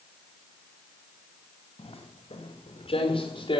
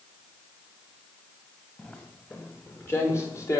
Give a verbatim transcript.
James, stare.